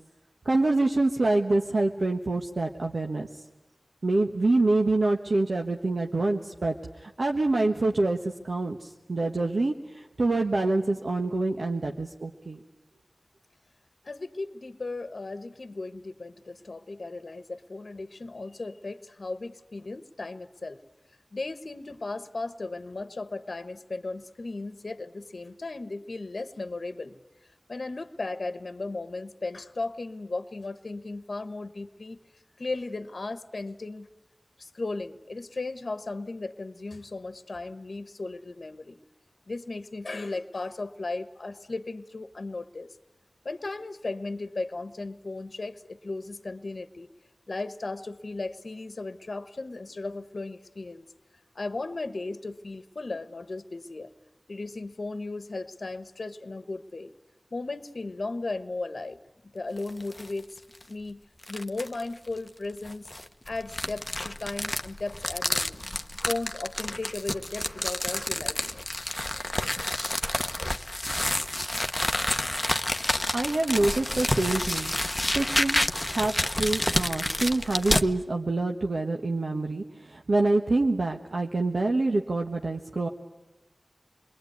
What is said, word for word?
Conversations like this help reinforce that awareness. May, we maybe not change everything at once, but every mindful choice counts. The journey toward balance is ongoing, and that is okay. As we keep deeper, uh, as we keep going deeper into this topic, I realize that phone addiction also affects how we experience time itself. Days seem to pass faster when much of our time is spent on screens, yet at the same time, they feel less memorable. When I look back, I remember moments spent talking, walking, or thinking far more deeply, clearly than hours spent in scrolling. It is strange how something that consumes so much time leaves so little memory. This makes me feel like parts of life are slipping through unnoticed. When time is fragmented by constant phone checks, it loses continuity. Life starts to feel like series of interruptions instead of a flowing experience. I want my days to feel fuller, not just busier. Reducing phone use helps time stretch in a good way. Moments feel longer and more alive. The alone motivates me to be more mindful. Presence adds depth to time, and depth adds meaning. Phones often take away the depth without us realizing it. I have noticed the same thing. Especially have seen, uh, seen heavy days a blur together in memory. When I think back, I can barely record what I scroll